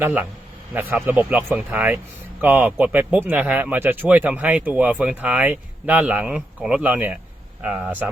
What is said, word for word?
ด้านหลังนะครับระบบล็อกเฟืองท้ายก็กดไปปุ๊บนะฮะมันจะช่วยทำให้ตัวเฟืองท้ายด้านหลังของรถเราเนี่ยสามารถ